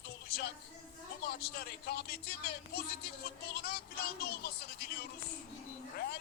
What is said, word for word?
olacak. Bu maçta rekabetin ve pozitif futbolun ön planda olmasını diliyoruz. Real